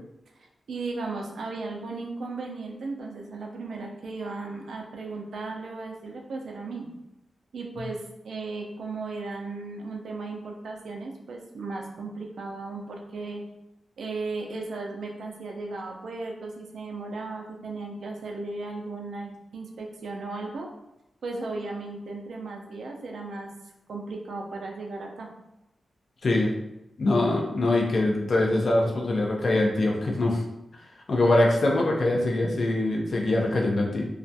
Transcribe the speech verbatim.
Y digamos, había algún inconveniente, entonces a la primera que iban a preguntarle o a decirle, pues era a mí. Y pues eh, como eran un tema de importaciones, pues más complicado aún porque eh, esas mercancías llegaban a puertos y se demoraban, si tenían que hacerle alguna inspección o algo, pues obviamente entre más días era más complicado para llegar acá. Sí, no, no, y que entonces esa responsabilidad recaía en ti, aunque no, aunque para externo recaía, seguía, sí, seguía recayendo en ti.